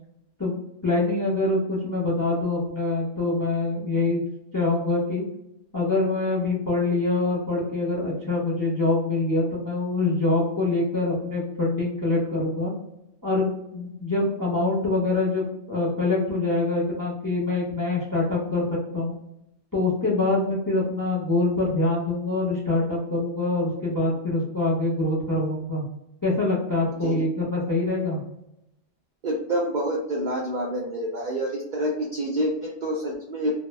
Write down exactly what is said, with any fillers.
तो प्लानिंग अगर कुछ मैं बता दूं अपना, तो मैं यही चाहूँगा कि अगर मैं अभी पढ़ लिया और पढ़ के अगर अच्छा मुझे जॉब मिल गया तो मैं उस जॉब को लेकर अपने फंडिंग कलेक्ट करूँगा। और जब अमाउंट वगैरह जब कलेक्ट हो जाएगा इतना कि मैं एक नया स्टार्टअप कर सकता हूँ, तो उसके बाद मैं फिर अपना गोल पर ध्यान दूंगा और स्टार्टअप करूंगा और उसके बाद फिर उसको आगे ग्रोथ करवाऊंगा। कैसा लगता है आपको, जी, ये करना सही रहेगा? एकदम बहुत लाजवाब है मेरे भाई। और इस तरह की चीजें तो सच में एक